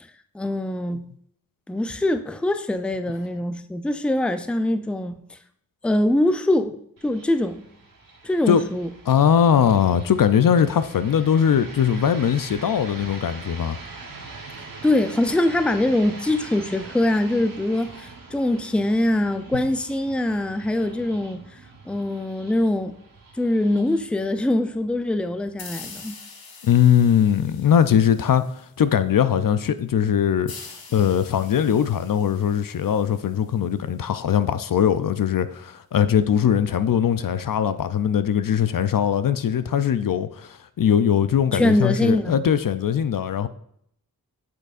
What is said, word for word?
嗯，不是科学类的那种书，就是有点像那种，呃，巫术，就这种这种就书。啊，就感觉像是他焚的都是就是歪门邪道的那种感觉吗？对，好像他把那种基础学科呀，就是比如说种田呀、关心啊，还有这种，嗯，那种就是农学的这种书，都是留了下来的。嗯，那其实他就感觉好像学就是呃坊间流传的或者说是学到的说焚书坑儒，就感觉他好像把所有的就是呃这些读书人全部都弄起来杀了，把他们的这个知识全烧了。但其实他是有有有这种感觉，选像择性的。是呃对选择性的，然后